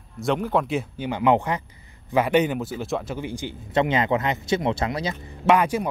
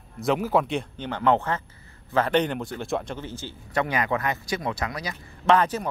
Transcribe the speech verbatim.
giống cái con kia nhưng mà màu khác. Và đây là một sự lựa chọn cho quý vị anh chị. Trong nhà còn hai chiếc màu trắng nữa nhé, ba chiếc màu